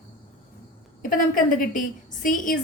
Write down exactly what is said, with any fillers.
ഇപ്പൊ നമുക്ക് എന്ത് കിട്ടി? C is